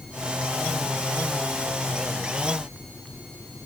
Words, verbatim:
(no speech)